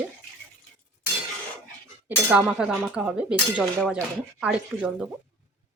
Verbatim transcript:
এটা গামাখা গামাখা হবে, বেশি জল দেওয়া যাবে না, আর একটু জল দেবো।